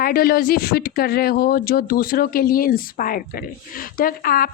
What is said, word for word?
Ideology fit कर रहे हो जो दूसरों के लिए इंस्पायर करे। तो आप